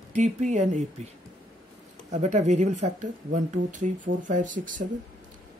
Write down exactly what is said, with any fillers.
T P and A P. अब बेटा variable factor one two three four five six seven,